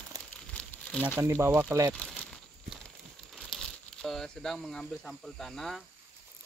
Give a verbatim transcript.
Ini akan dibawa ke lab. E, sedang mengambil sampel tanah